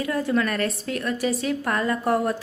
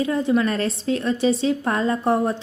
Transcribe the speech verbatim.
ఈరోజు మన రెసిపీ వచ్చేసి పాలకోవా